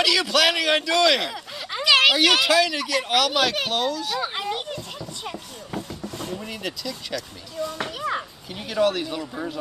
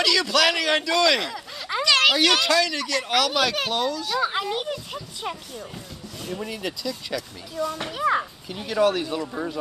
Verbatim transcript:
What are you planning on doing? Are you trying to get all my clothes? No, I need to tick check you. Okay, we need to tick check me. Do you want me? Yeah. Can you get all these little birds